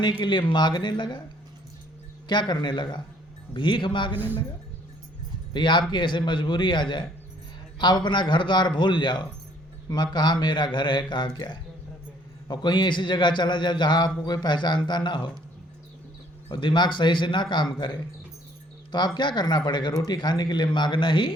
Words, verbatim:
के लिए मांगने लगा। क्या करने लगा? भीख मांगने लगा। भाई आपकी ऐसे मजबूरी आ जाए, आप अपना घर द्वार भूल जाओ, मैं कहाँ मेरा घर है, कहाँ क्या है, और कहीं ऐसी जगह चला जाओ जहाँ आपको कोई पहचानता ना हो और दिमाग सही से ना काम करे, तो आप क्या करना पड़ेगा? रोटी खाने के लिए मांगना ही